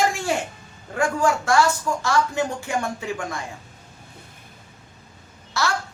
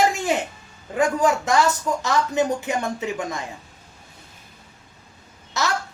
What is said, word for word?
नहीं है, रघुवर दास को आपने मुख्यमंत्री बनाया। आप